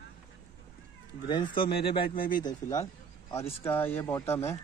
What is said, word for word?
Grains तो मेरे bat में भी थे फिलहाल, और इसका ये बॉटम है।